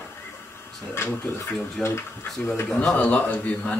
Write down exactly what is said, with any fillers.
So have a look at the fields, Joe. See where they're going. Not a lot of you, man.